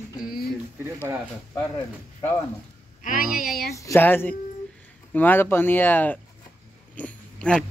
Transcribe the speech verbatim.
Mm. Filtro para raspar el rábano. Ah, ah, ya, ya, ya. Ya, sí. Mi mamá lo ponía...